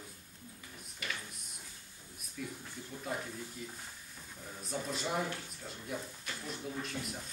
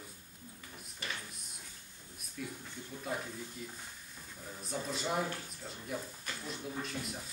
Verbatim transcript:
скажімо, з тих депутатів, які забажають, скажімо, я також долучився.